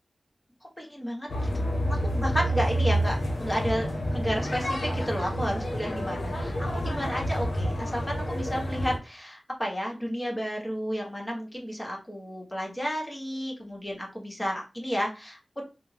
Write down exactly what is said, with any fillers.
Kok pengen banget gitu, aku bahkan nggak ini ya, nggak nggak ada negara spesifik gitu loh, aku harus kuliah di mana. Aku di mana aja oke, asalkan aku bisa melihat, apa ya, dunia baru yang mana mungkin bisa aku pelajari, kemudian aku bisa ini ya, put